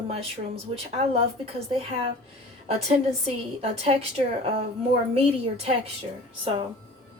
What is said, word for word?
mushrooms, which I love because they have a tendency, a texture of more meatier texture. So